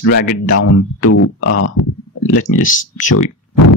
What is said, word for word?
drag it down to uh, let me just show you.